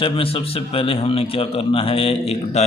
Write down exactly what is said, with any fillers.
step में सबसे पहले हमने क्या करना है, एक